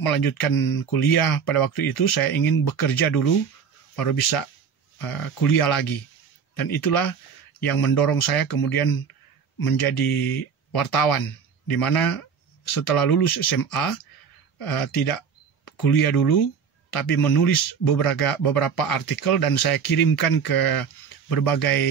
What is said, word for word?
melanjutkan kuliah pada waktu itu. Saya ingin bekerja dulu baru bisa uh, kuliah lagi. Dan itulah yang mendorong saya kemudian menjadi wartawan, di mana setelah lulus S M A uh, tidak kuliah dulu, tapi menulis beberapa beberapa artikel dan saya kirimkan ke berbagai